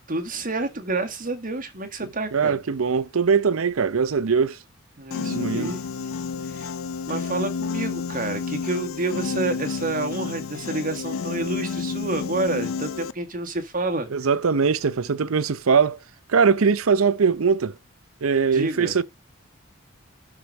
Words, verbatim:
Tudo certo, graças a Deus. Como é que você tá, Cara, cara? que bom. Tô bem também, cara, graças a Deus. É isso Estamos indo. aí. Mas fala comigo, cara. O que que eu devo essa, essa honra dessa ligação tão ilustre sua agora? Tanto tempo que a gente não se fala. Exatamente, tem faz tanto tempo que não se fala. Cara, eu queria te fazer uma pergunta. É, a gente fez Diga. essa